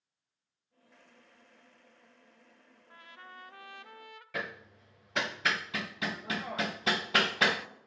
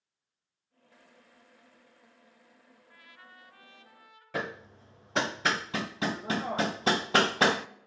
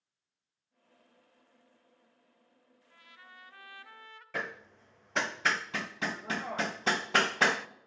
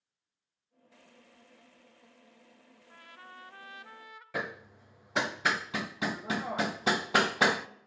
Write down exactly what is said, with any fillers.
(no speech)